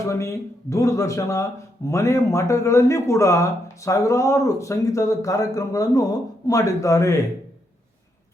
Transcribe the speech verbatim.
ಆಕಾಶವಾಣಿ, ದೂರದರ್ಶನ, ಮನೆ ಮಠಗಳಲ್ಲಿ ಕೂಡ ಸಾವಿರಾರು ಸಂಗೀತದ ಕಾರ್ಯಕ್ರಮಗಳನ್ನು ಮಾಡಿದ್ದಾರೆ.